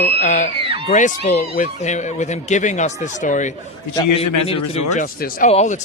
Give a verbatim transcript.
uh, graceful with him, with him giving us this story. Did you use we, him as a resource? To do justice. Oh, all the